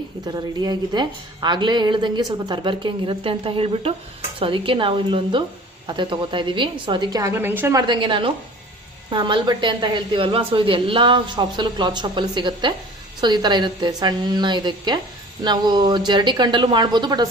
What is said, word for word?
ಈ ಥರ ರೆಡಿಯಾಗಿದೆ. ಆಗಲೇ ಹೇಳ್ದಂಗೆ ಸ್ವಲ್ಪ ತರಬರ್ಕೆ ಹಂಗಿರುತ್ತೆ ಅಂತ ಹೇಳಿಬಿಟ್ಟು ಸೊ ಅದಕ್ಕೆ ನಾವು ಇಲ್ಲೊಂದು ಪಾತ್ರೆ ತೊಗೋತಾ ಇದ್ದೀವಿ. ಸೊ ಅದಕ್ಕೆ ಆಗಲೇ ಮೆನ್ಷನ್ ಮಾಡ್ದಂಗೆ ನಾನು ಮಲ್ಬಟ್ಟೆ ಅಂತ ಹೇಳ್ತೀವಲ್ವಾ, ಸೊ ಇದು ಎಲ್ಲ ಶಾಪ್ಸಲ್ಲೂ ಕ್ಲಾತ್ ಶಾಪಲ್ಲೂ ಸಿಗುತ್ತೆ. ಸೊ ಈ ಥರ ಇರುತ್ತೆ ಸಣ್ಣ ಇದಕ್ಕೆ. ನಾವು ಜರಡಿ ಕಂಡಲ್ಲೂ ಮಾಡ್ಬೋದು, ಬಟ್